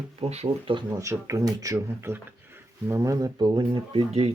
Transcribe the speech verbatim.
По шортах начебто нічого так. На мене повинні підійти.